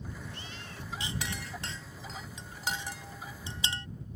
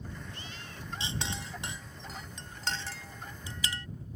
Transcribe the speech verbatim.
(no speech)